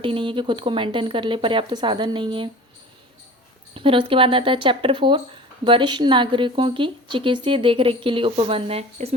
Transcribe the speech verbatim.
नहीं है कि खुद को मेंटेन कर ले, पर्याप्त साधन नहीं है। फिर उसके बाद आता है चैप्टर फोर, वरिष्ठ नागरिकों की चिकित्सीय देखरेख के लिए उपबंध है। इसमें